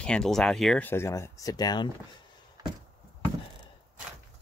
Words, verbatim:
candles out here, so he's gonna sit down.